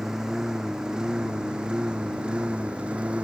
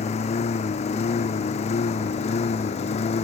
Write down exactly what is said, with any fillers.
(no speech)